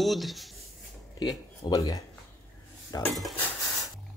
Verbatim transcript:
दूध, ठीक है, उबल गया है, डाल दो।